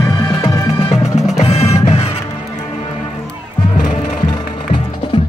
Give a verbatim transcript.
(no speech)